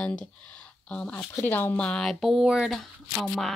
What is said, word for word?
And um, I put it on my board, on my